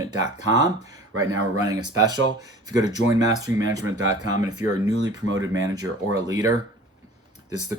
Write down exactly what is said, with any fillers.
dot com. Right now we're running a special. If you go to join mastering management dot com, and if you're a newly promoted manager or a leader, this is the